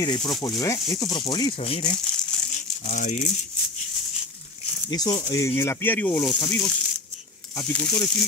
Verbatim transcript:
Mire, el propóleo, ¿eh? Esto propoliza, miren. Ahí. Eso en el apiario, los amigos apicultores tienen